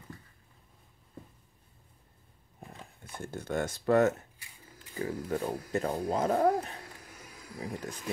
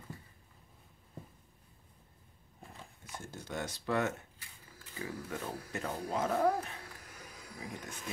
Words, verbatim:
Let's hit this last spot. Give it a little bit of water. Let me hit this